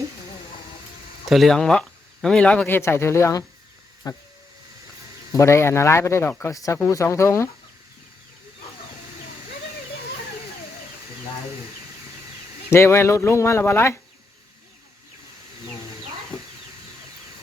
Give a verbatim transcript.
ถั่วเหลืองวะน้องมีร้อยประเภทใส่ถั่วเหลืองบ่ได้อันอะไรไปได้ดอกก็สักคูสองทงเดี๋ยวไปรถลุงมาแล้วบ่ไร